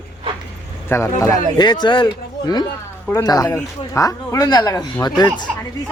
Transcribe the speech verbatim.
चला चला हे चल पुढून हा पुढून झाला का? मग तेच